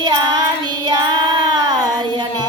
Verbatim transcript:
આવ્યા